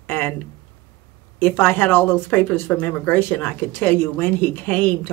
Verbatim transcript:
And if I had all those papers from immigration, I could tell you when he came to